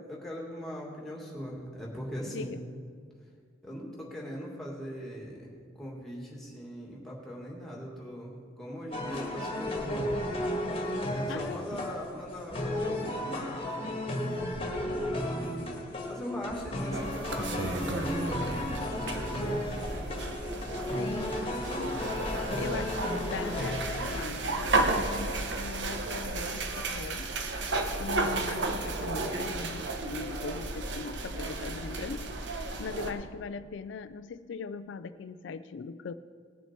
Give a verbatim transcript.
Eu quero uma opinião sua. É porque Diga. assim, eu não tô querendo fazer convite assim em papel nem nada. Eu tô, como hoje em dia tá super de boa, é só mandar, mandar fazer uma, fazer uma arte assim. Eu acho que dá. Mas eu acho que vale a pena. Não sei se tu já ouviu falar daquele site do Canva.